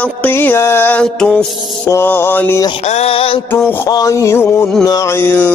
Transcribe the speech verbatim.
الباقيات الصالحات خير عند